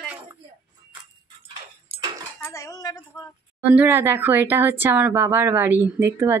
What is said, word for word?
বন্ধুরা দেখো, এটা হচ্ছে আমার বাবার বাড়ি, দেখতে পাচ্ছ।